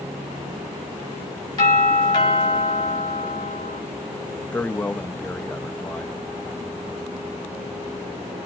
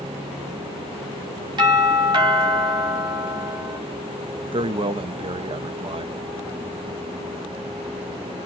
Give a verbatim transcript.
Very well done, Gary. That was live.